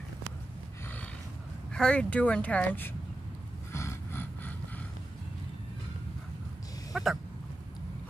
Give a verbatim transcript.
How are you doing, Terrence? What the?